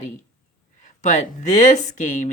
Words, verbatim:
But this game